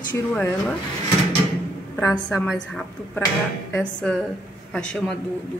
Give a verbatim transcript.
Tiro ela para assar mais rápido, para essa a chama do, do